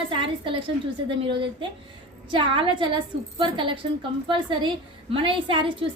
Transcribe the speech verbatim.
Saris collection చూసేద్దాం ఈరోజు అయితే. చాలా చాలా సూపర్ కలెక్షన్. కంపల్సరీ మన ఈ శారీస్ చూసి